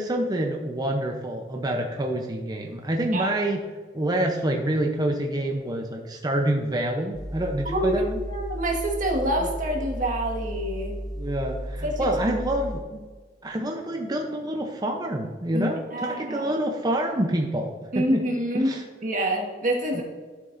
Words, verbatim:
something wonderful about a cozy game. I think yeah. my last like really cozy game was like Stardew Valley. I don't. Did you play that one? My sister loves Stardew Valley. Yeah. Such well, I love. I love like building a little farm. You know, yeah. talking to little farm people. Mm-hmm. Yeah, this is